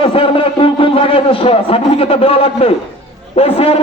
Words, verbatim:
চেয়ারম্যানের কোন কোন জায়গায় সার্টিফিকেটটা দেওয়া লাগবে এই